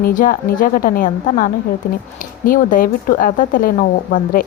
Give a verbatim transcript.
ನಿಜ ನಿಜ ಘಟನೆ ಅಂತ ನಾನು ಹೇಳ್ತೀನಿ. ನೀವು ದಯವಿಟ್ಟು ಅರ್ಧ ತಲೆನೋವು ಬಂದರೆ